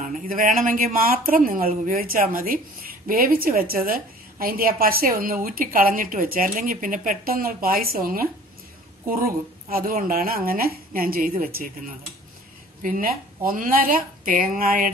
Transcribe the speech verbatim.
ഇത് വേണമെങ്കിൽ മാത്രം നിങ്ങൾ ഉപയോഗിച്ചാൽ മതി. വേവിച്ച് വെച്ചത് അതിന്റെ ആ പശ ഒന്ന് ഊറ്റിക്കളഞ്ഞിട്ട് വെച്ച, അല്ലെങ്കിൽ പിന്നെ പെട്ടെന്ന് പായസം അങ്ങ് കുറുകും. അതുകൊണ്ടാണ് അങ്ങനെ ഞാൻ ചെയ്തു വെച്ചേക്കുന്നത്. പിന്നെ ഒന്നര തേങ്ങയുടെ